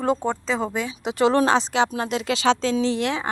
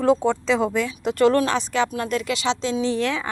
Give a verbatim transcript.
কাজগুলো করতে হবে। তো চলুন আজকে আপনাদেরকে সাথে নিয়ে